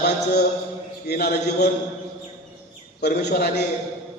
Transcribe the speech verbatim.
येणारं जीवन परमेश्वराने